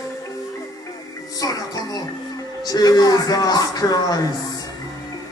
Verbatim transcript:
Jesus Christ.